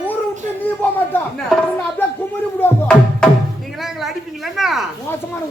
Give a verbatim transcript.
ஊரு விட்டு நீ போக மாட்டான் அப்படியே குமரி விடுவாங்க. நீங்களா எங்களை அடிப்பீங்களா? மோசமான